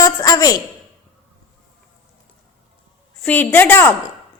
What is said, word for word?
clothes away. Feed the dog.